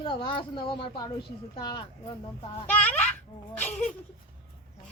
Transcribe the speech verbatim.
વાસ નવા માર પાડોશી છે તાળા એનો નામ તાળા તાળા